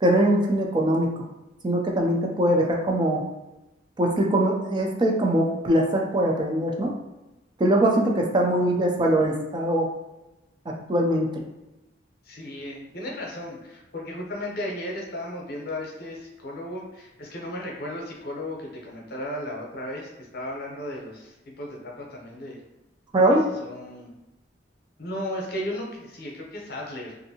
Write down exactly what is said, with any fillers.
tener un fin económico, sino que también te puede dejar como, pues, el, este como placer por aprender, ¿no? Que luego siento que está muy desvalorizado actualmente. Sí, tienes razón, porque justamente ayer estábamos viendo a este psicólogo, es que no me recuerdo el psicólogo que te comentara la otra vez, que estaba hablando de los tipos de etapas también de, de que si ¿Freud? son... No, es que hay uno que sí, creo que es Adler,